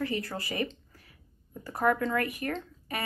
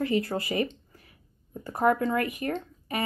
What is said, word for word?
tetrahedral shape with the carbon right here